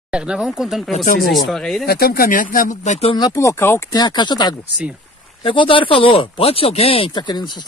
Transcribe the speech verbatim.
Nós vamos contando para vocês a história aí, né? Nós estamos caminhando, nós estamos lá pro local que tem a caixa d'água. Sim. É igual o Dário falou, pode ser alguém que está querendo